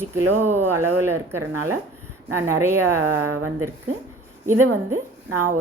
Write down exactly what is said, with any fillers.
அஞ்சு கிலோ அளவில் இருக்கிறனால நான் நிறையா வந்திருக்கு. இதை வந்து நான்